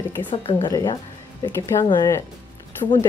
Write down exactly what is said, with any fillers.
이렇게 섞은 거를요. 이렇게 병을 두 군데